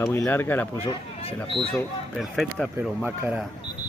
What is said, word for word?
Muy larga, la puso, se la puso perfecta, pero Mácara